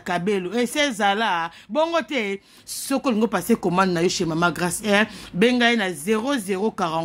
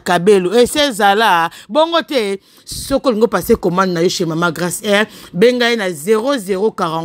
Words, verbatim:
Kabelo et ces là bongo te soko ngo passer commande na yo chez Mama Grâce Air benga na zéro zéro quarante